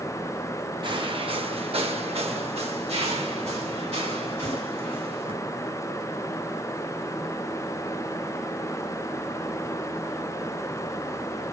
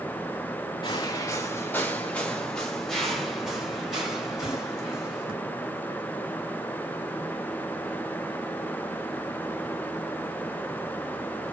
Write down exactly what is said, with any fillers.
(no speech)